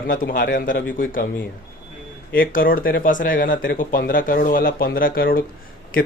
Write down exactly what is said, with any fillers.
वरना तुम्हारे अंदर अभी कोई कमी है। एक करोड़ तेरे पास रहेगा ना, तेरे को पंद्रह करोड़ वाला पंद्रह करोड़